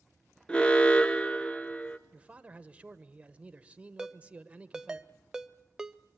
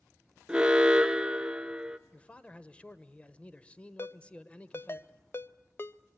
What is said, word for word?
Your father has assured me he has neither seen nor concealed any Confederate...